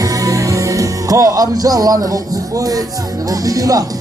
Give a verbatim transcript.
Ko abisa Allah na mo kuboy na mo video lang.